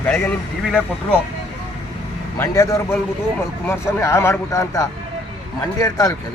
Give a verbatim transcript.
ಬೆಳಗ್ಗೆ ನಿಮ್ಮ ಟಿ ವಿಲೇ ಕೊಟ್ಟರು ಮಂಡ್ಯದವ್ರು ಬಂದ್ಬಿಟ್ಟು ಕುಮಾರಸ್ವಾಮಿ ಆ ಮಾಡ್ಬಿಟ್ಟ ಅಂತ ಮಂಡ್ಯ ತಾಲೂಕು